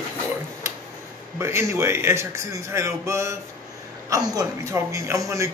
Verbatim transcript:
boy. But anyway, as y'all can see in the title above, I'm going to be talking, I'm going to